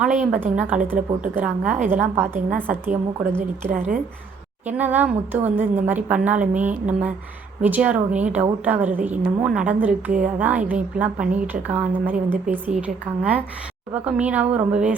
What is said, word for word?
மாலையும் பார்த்திங்கன்னா கழுத்தில் போட்டுக்கிறாங்க. இதெல்லாம் பார்த்திங்கன்னா சத்தியமும் குறைஞ்சு நிற்கிறாரு. என்ன தான் முத்து வந்து இந்த மாதிரி பண்ணாலுமே நம்ம விஜயாரோகிணி டவுட்டாக வருது, என்னமோ நடந்திருக்கு, அதான் இவன் இப்படிலாம் பண்ணிக்கிட்டு இருக்கான், அந்த மாதிரி வந்து பேசிக்கிட்டு இருக்காங்க. ஒரு பக்கம் மீனாவும் ரொம்பவே